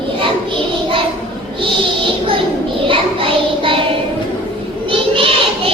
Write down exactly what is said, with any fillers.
ഇളം